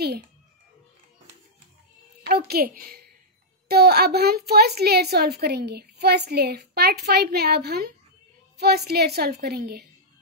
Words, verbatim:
Okay, तो अब हम फर्स्ट लेयर सॉल्व करेंगे। फर्स्ट लेयर पार्ट फाइव में अब हम फर्स्ट लेयर सॉल्व करेंगे।